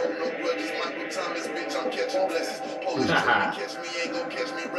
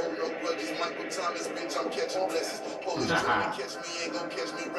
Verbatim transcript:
No grudges, Michael Thomas, bitch, I'm catching blessings. Polish trying to catch me, ain't gonna catch me.